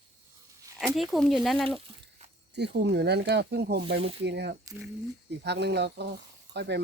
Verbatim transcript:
อันที่คุมอยู่นั่นนะลูกที่คุมอยู่นั่นก็เพิ่งพรมไปเมื่อกี้นะครับอีกพักนึงเราก็ค่อยไป